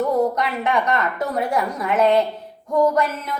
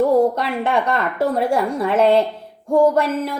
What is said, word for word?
കണ്ട കാട്ടുമൃഗങ്ങളെ ഭൂപന്നു